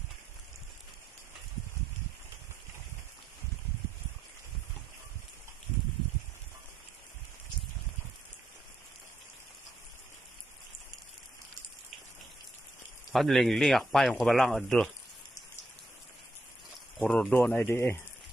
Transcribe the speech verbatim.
Had ling ling ak pa yung kabalang adro. Korodon ay di eh.